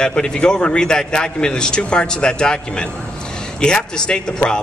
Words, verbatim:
But if you go over and read that document, there's two parts of that document. You have to state the problem.